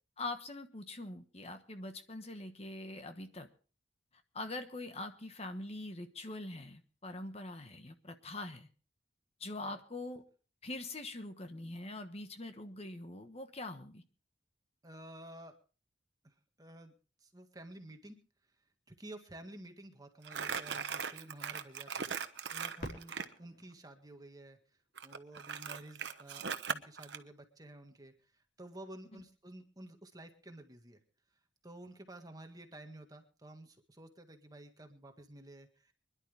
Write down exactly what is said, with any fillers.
आपसे मैं पूछूँ कि आपके बचपन से लेके अभी तक अगर कोई आपकी फैमिली रिचुअल है, परंपरा है या प्रथा है, जो आपको फिर से शुरू करनी है और बीच में रुक गई हो, वो क्या होगी? अ अ, वो फैमिली मीटिंग क्योंकि ये फैमिली मीटिंग बहुत कम हो जैसे जैसे हमारे भैया थे, उन हम उनकी शादी हो गई है, वो अभी मैरिज अ, उनकी शादी हो गई, बच्चे हैं उनके, तो वो अब उन हुँ, उस उन उन उस लाइफ़ के अंदर बिज़ी है। तो उनके पास हमारे लिए टाइम नहीं होता, तो हम सो सोचते थे कि भाई कब वापस मिले,